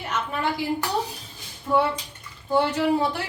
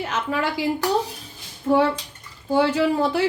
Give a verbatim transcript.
আপনারা কিন্তু প্রয়োজন মতোই